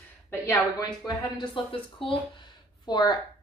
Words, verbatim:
But yeah, we're going to go ahead and just let this cool for